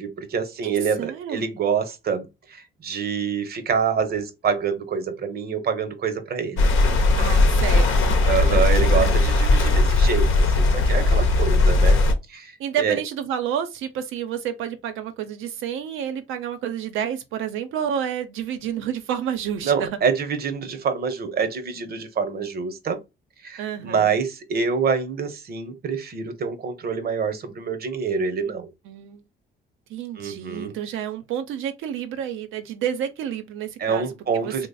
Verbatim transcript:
Porque, assim, ele é ele Sério? gosta de ficar, às vezes, pagando coisa pra mim e eu pagando coisa pra ele. Ah, certo. Aham, ele gosta de dividir desse jeito, assim, só que é aquela coisa, né, é Independente do valor, tipo assim, você pode pagar uma coisa de cem e ele pagar uma coisa de dez, por exemplo, ou é dividindo de forma Não, justa? é dividindo de forma ju é dividido de forma justa, Aham. mas eu ainda assim prefiro ter um controle maior sobre o meu dinheiro, ele não. Hum, entendi. Uhum. Então já é um ponto de equilíbrio aí, né, de desequilíbrio nesse É caso, um porque ponto você